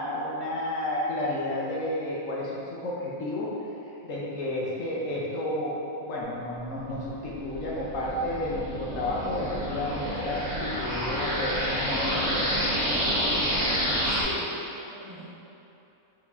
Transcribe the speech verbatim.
una claridad de cuáles son sus objetivos, de que es que esto, bueno, no, no, no sustituya como parte del equipo de trabajo, efectivamente sea sustituido por otras herramientas. Sí, ok.